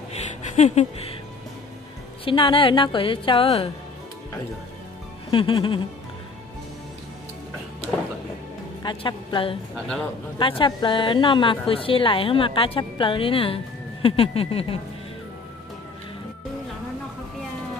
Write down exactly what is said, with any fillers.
Xin nào đây, nào có cho. Ai rồi. Cá chép lờ. Cá chép lờ nó mà phụ chi lại không mà cá chép lờ đấy nè.